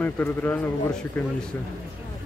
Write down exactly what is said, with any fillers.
Територіальна виборча комісія.